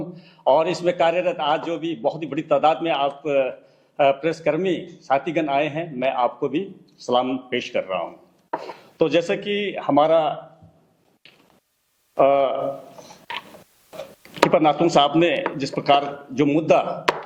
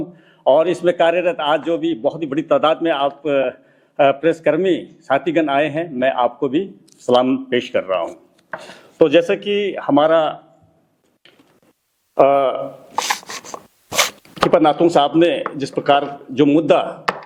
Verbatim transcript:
और इसमें कार्यरत आज जो भी बहुत ही बड़ी तादाद में आप प्रेसकर्मी साथीगण आए हैं, मैं आपको भी सलाम पेश कर रहा हूं। तो जैसे कि हमारा कीपर नातूंग साहब ने जिस प्रकार जो मुद्दा